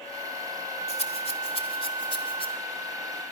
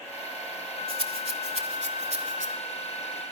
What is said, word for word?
(no speech)